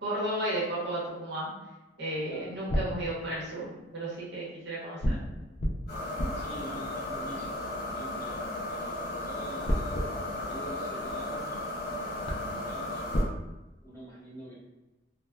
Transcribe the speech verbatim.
Córdoba y de Córdoba a Tucumán. Eh, nunca hemos ido para el sur, pero sí que quisiera conocer. Sí, no, está buenísimo, está buenísimo. La, la capital es, debe ser la, la ciudad, la ciudad más linda que